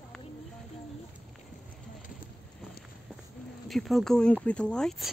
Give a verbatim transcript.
People going with the lights.